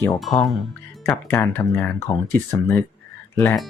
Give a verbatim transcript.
เกี่ยวข้องกับการทำงานของจิตสำนึกและ